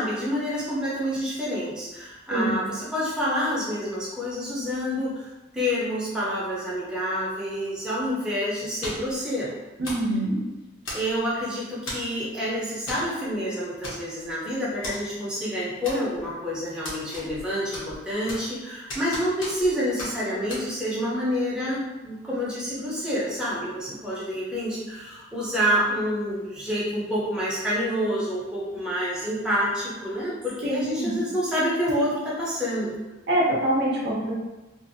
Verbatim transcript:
de maneiras completamente diferentes. Ah, Hum. você pode falar as mesmas coisas usando termos, palavras amigáveis, ao invés de ser grosseiro. Uhum. Eu acredito que é necessária firmeza muitas vezes na vida para que a gente consiga impor alguma coisa realmente relevante, importante, mas não precisa necessariamente ser de uma maneira, como eu disse, grosseira, sabe? Você pode, de repente, usar um jeito um pouco mais carinhoso, um pouco mais empático, né? Porque a gente às vezes Sim. não sabe o que o outro está passando. É, totalmente, concordo.